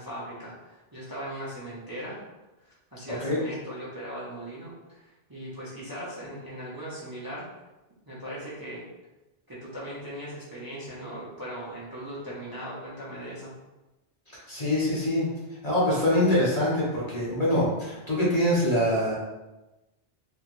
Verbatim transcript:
fábrica. Yo estaba en una cementera, hacía Ok. cemento, yo operaba el molino y pues quizás en, en alguna similar, me parece que, que tú también tenías experiencia, ¿no? Pero en producto terminado, cuéntame de eso. Sí, sí, sí. Ah, pues suena interesante porque, bueno, tú que tienes la,